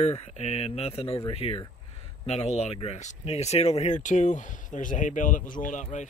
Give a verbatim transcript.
and nothing over here. Not a whole lot of grass. You can see it over here too. There's a hay bale that was rolled out right